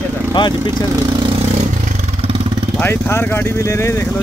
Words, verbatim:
हाँ जी पीछे से भाई थार गाड़ी भी ले रहे हैं, देख लो